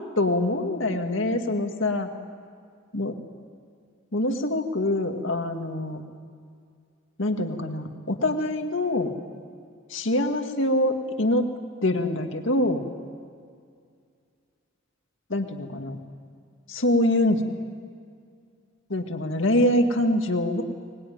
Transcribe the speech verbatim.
と思うんだよね。そのさ、もものすごく、あの、なんていうのかな、お互いの幸せを祈ってるんだけど、なんていうのかな、そういう、なんていうのかな、恋愛感情